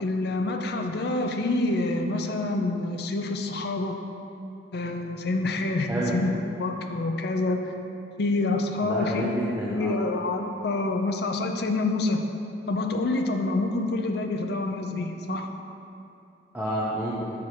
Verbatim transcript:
المتحف ده فيه مثلا سيوف الصحابة، آه، سيدنا خالد، حلو. سيدنا أبو بكر وكذا. في أصحاب، لا في جميل جدا في اه. ع- آه، مثلا عصاية سيدنا موسى. طب هتقول لي، طب ما ممكن كل ده بيخدعوا الناس بيه، صح؟ اه ممكن.